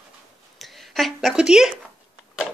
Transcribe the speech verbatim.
Hej, la cutie?